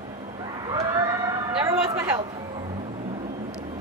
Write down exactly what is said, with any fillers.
Never wants my help.